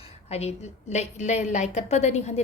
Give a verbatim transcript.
ꯍꯥꯏꯗꯤ ꯂꯥꯏꯀꯠꯄꯗꯅꯤ ꯈꯪꯗꯦ